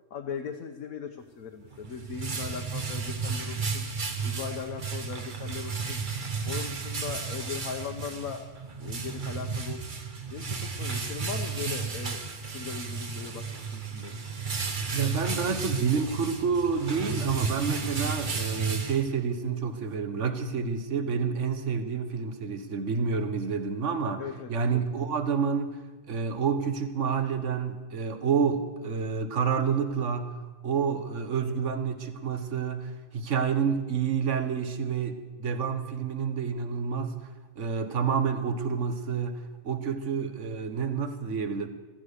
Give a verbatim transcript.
Abi belgesel izlemeyi de çok severim mesela. Böyle beyinle alakalı belgeseller olsun, uzayla alakalı belgeseller olsun. Onun dışında e, böyle hayvanlarla ilgili alakalı olsun. Benim çok hoşuma gidiyor. Senin var mı böyle e, şurada ilgili böyle başka bir şey? Ya ben daha çok bilim kurgu değil ama ben mesela e, şey serisini çok severim. Rocky serisi benim en sevdiğim film serisidir. Bilmiyorum izledin mi ama evet, evet. Yani o adamın e, o küçük mahalleden e, o e, kararlılıkla, o e, özgüvenle çıkması, hikayenin iyi ilerleyişi ve devam filminin de inanılmaz e, tamamen oturması, o kötü e, ne nasıl diyebilirim?